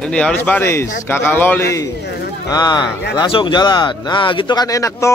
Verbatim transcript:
Ini harus baris, kakak Loli. Nah, langsung jalan. Nah, gitu kan enak tuh.